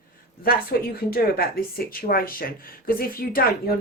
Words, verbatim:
That's what you can do about this situation, because if you don't, you're